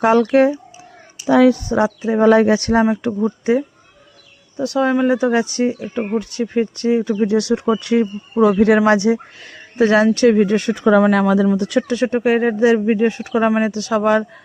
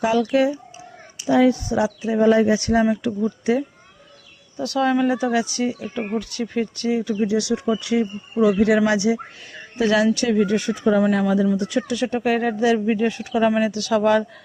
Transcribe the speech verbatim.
কালকে, তাই রাত্রেবেলায় গেছিলাম একটু ঘুরতে। তো সবাই মিলে তো গেছি, একটু ঘুরছি ফিরছি, একটু ভিডিও শ্যুট করছি পুরো ভিড়ের মাঝে। তো জানছো ভিডিও শ্যুট করা মানে আমাদের মতো ছোট্ট ছোট্ট ক্রিয়েটারদের ভিডিও শ্যুট করা মানে তো সবার